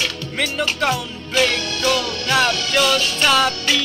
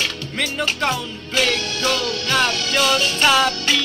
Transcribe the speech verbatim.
Minnow count break go, nap your sabi.